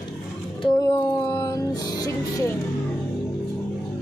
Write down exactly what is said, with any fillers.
Ito yung sing-sing.